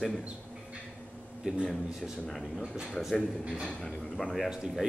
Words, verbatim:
escenes que n'hi ha en aquest escenari, no? que es presenten en aquest escenari. Doncs, bueno, ja estic ahí.